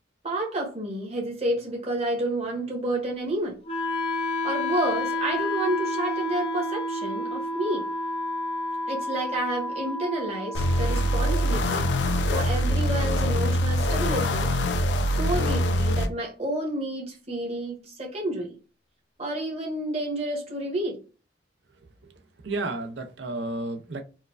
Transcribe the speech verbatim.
Part of me hesitates because I don't want to burden anyone. Or worse, I don't want to shatter their perception of me. It's like I have internalized the responsibility for everyone's emotional stability so deeply that my own needs feel secondary or even dangerous to reveal. Yeah, that uh, like